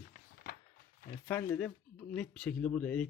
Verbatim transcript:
E, fende de net bir şekilde burada elektrik